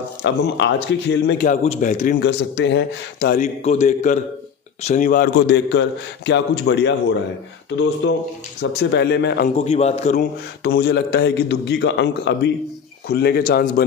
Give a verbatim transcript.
अब हम आज के खेल में क्या कुछ बेहतरीन कर सकते हैं, तारीख को देखकर, शनिवार को देखकर क्या कुछ बढ़िया हो रहा है। तो दोस्तों सबसे पहले मैं अंकों की बात करूं तो मुझे लगता है कि दुग्गी का अंक अभी खुलने के चांस बने